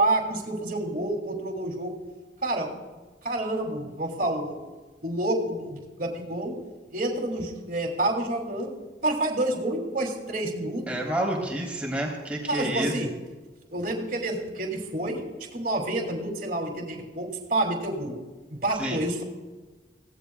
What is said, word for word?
Ah, conseguiu fazer um gol, controlou o jogo. Cara, caramba, vamos falar, o, o louco do Gabigol entra no... É, tava jogando, o cara faz dois gols em depois de três minutos. É maluquice, né? Que que cara, é tipo isso? Assim, eu lembro que ele, que ele foi, tipo, noventa minutos, sei lá, oitenta e poucos, pá, meteu o gol. Empatou isso.